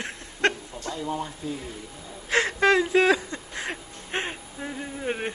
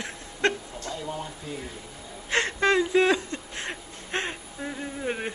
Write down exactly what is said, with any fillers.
Sampai mama sendiri. Aduh. Aduh, aduh.